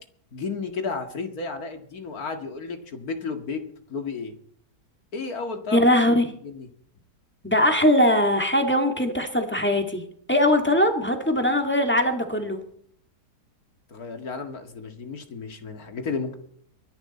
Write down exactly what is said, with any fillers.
جني كده عفريت زي علاء الدين، وقعد يقول لك شبيك لبيك تطلبي ايه. ايه اول يا طلب تطلبيه من لهوي، الجني؟ ده احلى حاجة ممكن تحصل في حياتي. اي اول طلب هطلب ان انا اغير العالم ده كله. تغير لي عالم؟ لا، أصل ده مش دي مش دي مش من الحاجات اللي ممكن